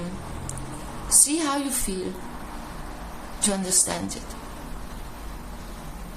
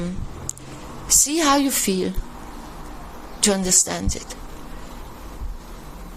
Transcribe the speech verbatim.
See how you feel to understand it.